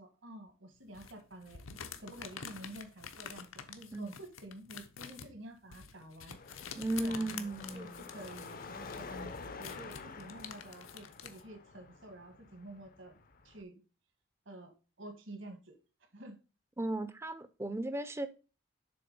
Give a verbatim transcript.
说哦，我四点要下班了，可不可以是明天才做这样子？他就说、嗯、不行，你这件事情要把它搞完。嗯，对，不可以，然后就自己自己去承受，然后自己默默的去呃 O T 这样子。哦，他我们这边是